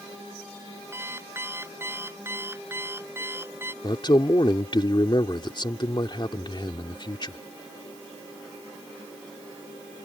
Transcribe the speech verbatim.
Not till morning did he remember that something might happen to him in the future.